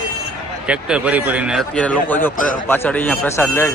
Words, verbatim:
Tractor ભરી ભરીને અત્યારે લોકો જો પાછળ અહીંયા પ્રસાદ લે છે.